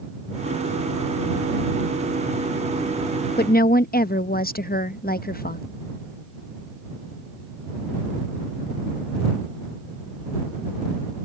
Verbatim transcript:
But no one ever was to her like her father.